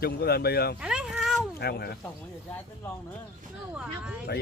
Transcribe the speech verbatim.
Chung có lên bi không? Em thấy không. Không hả? Còn bây giờ trai tính lon nữa. Tại